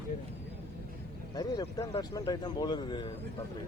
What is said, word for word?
Maybe left hand batsman, right hand bowler is Patri.